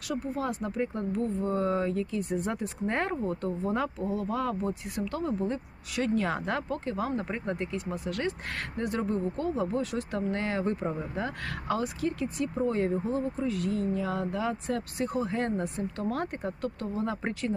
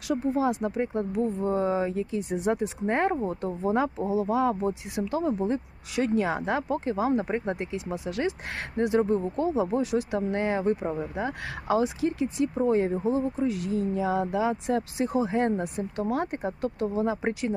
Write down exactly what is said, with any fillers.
Якщо б у вас, наприклад, був якийсь затиск нерву, то вона, голова або ці симптоми були б щодня, да, поки вам, наприклад, якийсь масажист не зробив укол або щось там не виправив. Да. А оскільки ці прояви головокружіння, да, це психогенна симптоматика, тобто вона причина